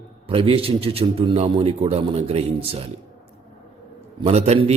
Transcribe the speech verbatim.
ప్రవేశించుచుంటున్నాము అని కూడా మనం గ్రహించాలి. మన తండ్రి